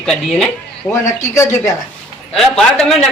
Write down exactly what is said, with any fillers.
કરી દઈએ ને ઓ નક્કી કરજો પેલા અરે ભાઈ તમે